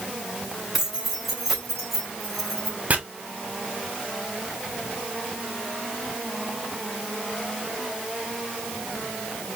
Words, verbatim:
(no speech)